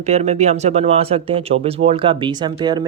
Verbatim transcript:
ampere में भी हमसे बनवा सकते हैं, चौबीस वोल्ट का बीस एम्पेयर में